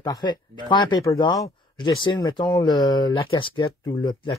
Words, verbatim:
Parfait. Ben, je prends oui. un paper doll, je dessine, mettons, le, la casquette ou le, la